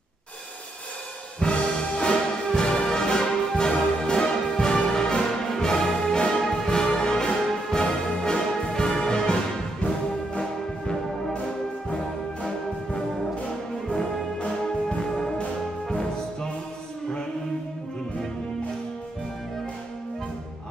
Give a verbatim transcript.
Start spreading the news.